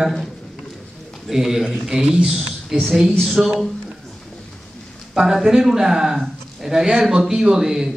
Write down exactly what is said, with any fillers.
eh, que, hizo, que se hizo para tener una... En realidad el motivo de,